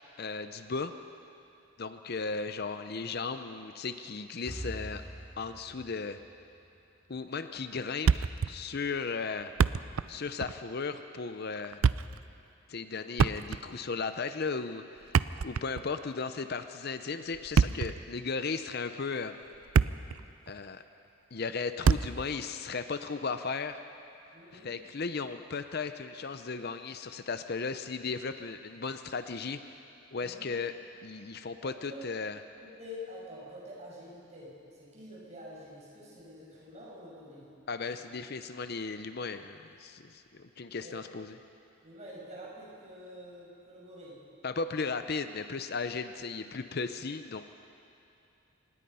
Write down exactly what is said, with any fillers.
euh, du bas. Donc, euh, genre les jambes ou tu sais qui glissent euh, en dessous de. Ou même qui grimpent sur, euh, sur sa fourrure pour euh, tu sais, donner euh, des coups sur la tête là, ou, ou peu importe, ou dans ses parties intimes. Tu sais, c'est sûr que le gorille serait un peu. Euh, euh, il y aurait trop d'humains, il ne saurait pas trop quoi faire. Fait que là, ils ont peut-être une chance de gagner sur cet aspect-là s'ils développent une, une bonne stratégie ou est-ce qu'ils ils font pas tout. Euh... C'est qui le plus agile? Est-ce que c'est les êtres humains ou le gorille? Ah ben c'est définitivement l'humain. C'est, c'est aucune question à se poser. L'humain il est plus rapide que, que le gorille. Ah, pas plus rapide, mais plus agile. Il est plus petit, donc